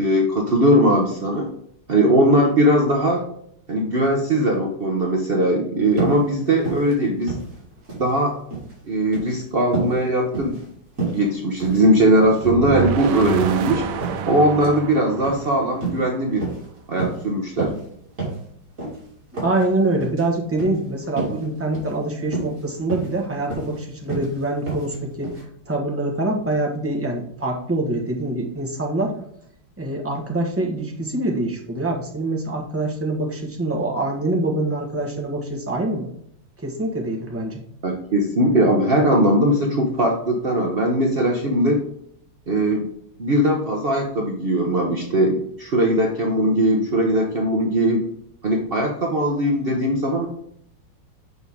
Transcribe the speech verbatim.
E, katılıyorum abi sana. Hani onlar biraz daha hani güvensizler o konuda mesela. E, ama bizde öyle değil. Biz daha e, risk almaya yatkın yetişmişiz. Bizim jenerasyonda yani bu öğrenilmiş. Ama onlar da biraz daha sağlam, güvenli bir hayat sürmüşler. Aynen öyle. Birazcık dediğim gibi mesela bu internetten alışveriş noktasında bile hayata bakış açıları, güvenlik konusundaki tavırları falan bayağı bir de yani farklı oluyor. Dediğim gibi insanlar e, arkadaşlarla ilişkisi bile değişik oluyor abi. Senin mesela arkadaşlarına bakış açınla o annenin babanın arkadaşlarına bakış açısı aynı mı? Kesinlikle değildir bence. Yani kesinlikle abi her anlamda mesela çok farklılıklar var. Ben mesela şimdi e, birden fazla ayakkabı giyiyorum abi işte şuraya giderken bunu giyeyim, şuraya giderken bunu giyeyim. Hani ayakkabı alayım dediğim zaman